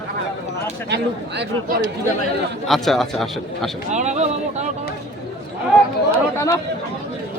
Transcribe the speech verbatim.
আচ্ছা আচ্ছা আসেন আসেন